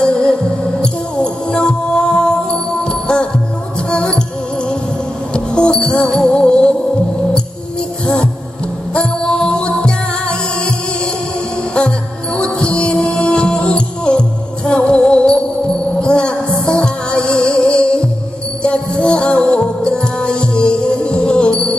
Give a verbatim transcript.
เจ้าน้องอนุทัศน์พวกเขาไม่ขัดเอาใจอนุทินเขาผลักใส่จะเข้าไกล